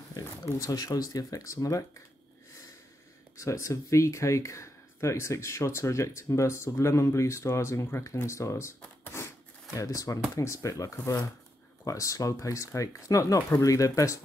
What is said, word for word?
It also shows the effects on the back. So it's a V K thirty-six shots are ejecting bursts of lemon blue stars and crackling stars. Yeah, this one I think it's a bit like of a quite a slow paced cake. It's not not probably their best